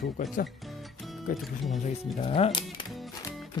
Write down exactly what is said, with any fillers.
좋을 것 같죠? 끝까지 보시면 감사하겠습니다.